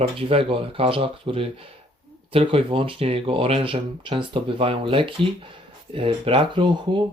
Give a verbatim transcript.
prawdziwego lekarza, który tylko i wyłącznie jego orężem często bywają leki, brak ruchu,